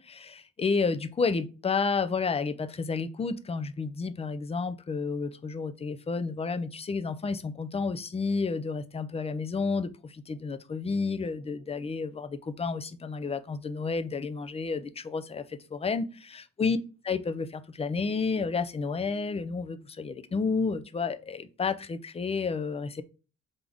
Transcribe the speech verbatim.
Et heu, du coup, elle est pas voilà, elle est pas très à l'écoute quand je lui dis, par exemple, heu, l'autre jour au téléphone: «Voilà, mais tu sais, les enfants, ils sont contents aussi, heu, de rester un peu à la maison, de profiter de notre ville, heu, de d'aller voir des copains aussi pendant les vacances de Noël, d'aller manger, heu, des churros à la fête foraine. Oui, ça, ils peuvent le faire toute l'année, heu, là, c'est Noël et nous, on veut que vous soyez avec nous», heu, tu vois? Elle est pas très, très, heu, récep